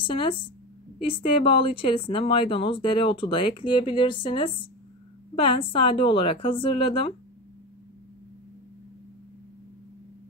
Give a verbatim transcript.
ekleyebilirsiniz. İsteğe bağlı içerisine maydanoz, dereotu da ekleyebilirsiniz. Ben sade olarak hazırladım.